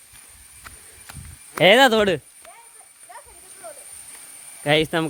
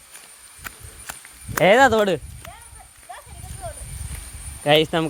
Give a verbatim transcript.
ഏതാ തോട്? നമുക്ക്